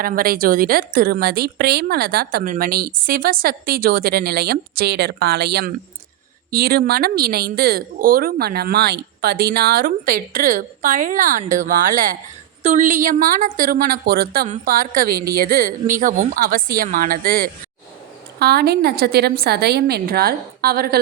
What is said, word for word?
பரம்பரை ஜோதிடர் திருமதி பிரேமலதா தமிழ்மணி, சிவசக்தி ஜோதிட நிலையம், ஜேடர்பாளையம். இரு மனம் இணைந்து ஒரு மனமாய் பதினாறும் பெற்று பல்லாண்டு வாழ துல்லியமான திருமண பொருத்தம் பார்க்க வேண்டியது மிகவும் அவசியமானது. ஆணின் நட்சத்திரம் சதயம் என்றால் அவர்கள்